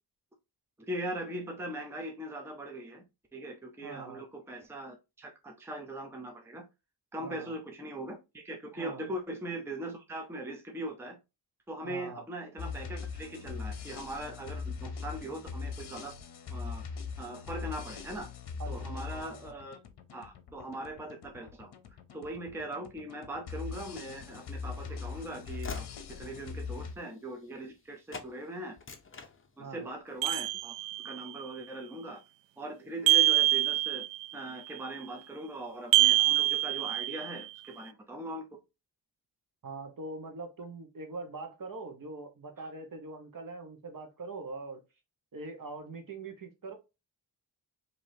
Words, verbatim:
कि यार अभी पता है महंगाई इतनी ज्यादा बढ़ गई है, ठीक है, क्योंकि हम हाँ। लोग को पैसा अच्छा अच्छा इंतजाम करना पड़ेगा। कम पैसों हाँ। से कुछ नहीं होगा, ठीक है, क्योंकि अब हाँ। देखो इसमें बिजनेस होता है, उसमें रिस्क भी होता है। तो हमें हाँ। अपना इतना बैकअप लेके चलना है कि हमारा अगर नुकसान भी हो तो हमें कुछ ज्यादा अ, अ, फर्क ना पड़े, है ना। तो हमारा अच्छा। अ, हाँ, तो हमारे पास इतना पैसा हो। तो वही मैं कह रहा हूँ कि मैं बात करूंगा, मैं अपने पापा से कहूंगा कि जितने भी उनके दोस्त हैं जो रियल एस्टेट से जुड़े हुए हैं, उनसे हाँ। बात करवाएं, और उनका नंबर वगैरह लूंगा। और धीरे धीरे जो है बिजनेस के बारे में बात करूंगा, और अपने हम लोग जो का जो आइडिया है उसके बारे में बताऊंगा उनको। हाँ तो मतलब तुम एक बार बात करो, जो बता रहे थे जो अंकल हैं उनसे बात करो, और एक और मीटिंग भी फिक्स करो।